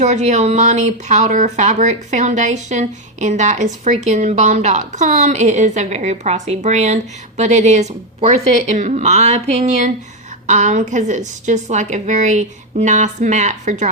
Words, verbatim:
Giorgio Armani Powder Fabric Foundation, and that is freaking bomb dot com. It is a very pricey brand, but it is worth it in my opinion, um, because it's just like a very nice matte for dry